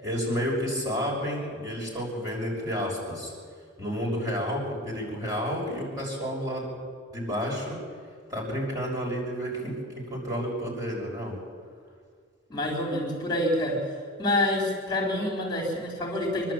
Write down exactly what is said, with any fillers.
Eles meio que sabem, eles estão vivendo, entre aspas, no mundo real, no perigo real, e o pessoal lá de baixo tá brincando ali de ver quem, quem controla o poder, não? Mais ou menos por aí, cara. Mas pra mim, uma das cenas favoritas da